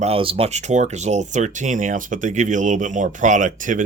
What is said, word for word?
about as much torque as the old thirteen amps, but they give you a little bit more productivity